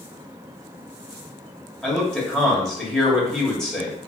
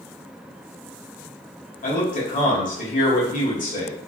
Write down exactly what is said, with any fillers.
I looked at Hans to hear what he would say.